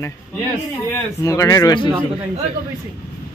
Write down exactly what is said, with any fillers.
Yes, yes. Mukanya dua susu.